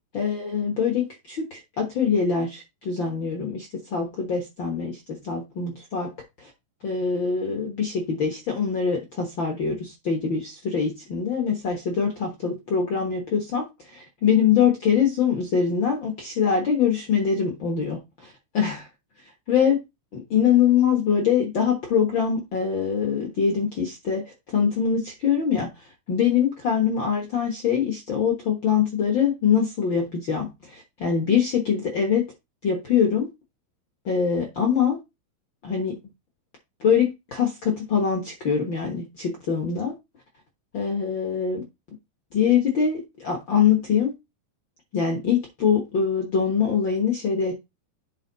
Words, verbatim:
Eee, böyle küçük atölyeler düzenliyorum. İşte sağlıklı beslenme, işte sağlıklı mutfak, eee, bir şekilde işte onları tasarlıyoruz belli bir süre içinde. Mesela işte dört haftalık program yapıyorsam benim dört kere Zoom üzerinden o kişilerle görüşmelerim oluyor. Ve inanılmaz böyle daha program, eee, diyelim ki işte tanıtımını çıkıyorum ya, benim karnımı ağrıtan şey işte o toplantıları nasıl yapacağım? Yani bir şekilde evet yapıyorum, eee, ama hani böyle kas katı falan çıkıyorum yani çıktığımda. Eee, diğeri de a- anlatayım. Yani ilk bu ıı, donma olayını şeyde